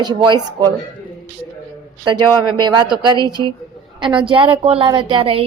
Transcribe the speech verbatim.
પછી voice call. તો જો અમે બે વાતો કરી છીએ. એનો જ્યારે કોલ આવે ત્યારે